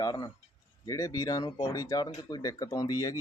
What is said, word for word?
ਚੜ੍ਹਨ ਜਿਹੜੇ ਵੀਰਾਂ ਨੂੰ ਪੌੜੀ ਚੜ੍ਹਨ 'ਚ ਕੋਈ ਦਿੱਕਤ ਆਉਂਦੀ ਹੈਗੀ